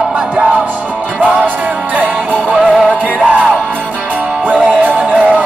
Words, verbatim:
My doubts, the lost in day will work it out. Will I ever know?